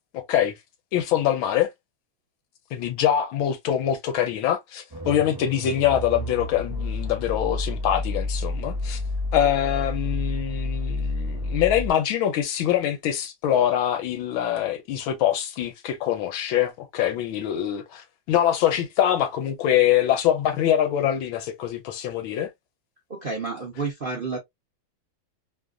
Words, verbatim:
ok? In fondo al mare, quindi già molto molto carina, ovviamente disegnata davvero, ca- davvero simpatica, insomma. Ehm, me la immagino che sicuramente esplora il- i suoi posti che conosce, ok? Quindi il- non la sua città, ma comunque la sua barriera corallina, se così possiamo dire. Ok, ma vuoi farla